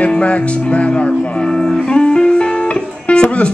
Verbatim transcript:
Max Van Artmar. Some of the